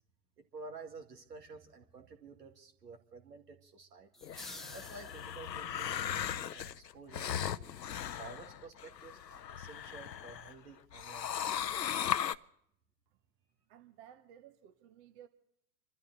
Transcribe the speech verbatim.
It polarizes discussions and contributed to a fragmented society. That's why critical thinking and exposure to diverse perspectives are essential for healthy online discussions. And then there's a social media